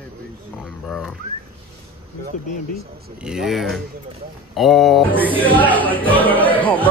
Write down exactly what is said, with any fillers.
Um, bro. It's the B and B? Yeah. Oh.